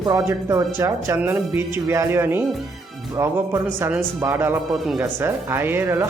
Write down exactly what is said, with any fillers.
ప్రాజెక్ట్తో వచ్చా Chandan beach valley అని Bhogapuram surrounds బాగా డెవలప్ అవుతుంది కదా సార్. ఆ ఏరియాలో